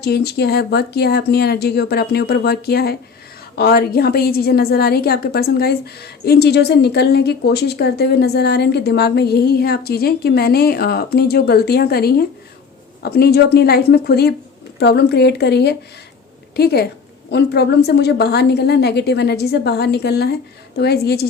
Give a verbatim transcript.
Change किया है, work किया है अपनी एनर्जी के ऊपर, अपने ऊपर वर्क किया है। और यहाँ पे ये चीज़ें नज़र आ रही है कि आपके पर्सन गाइस इन चीज़ों से निकलने की कोशिश करते हुए नज़र आ रहे हैं। इनके दिमाग में यही है आप चीज़ें कि मैंने अपनी जो गलतियाँ करी हैं, अपनी जो अपनी लाइफ में खुद ही प्रॉब्लम क्रिएट करी है, ठीक है, उन प्रॉब्लम से मुझे बाहर निकलना है, नेगेटिव एनर्जी से बाहर निकलना है। तो गाइस ये चीज़